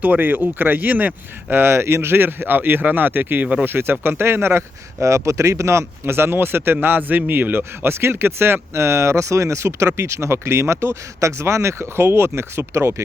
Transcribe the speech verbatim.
території України інжир і гранат, який вирощується в контейнерах, потрібно заносити на зимівлю. Оскільки це рослини субтропічного клімату, так званих холодних субтропіків.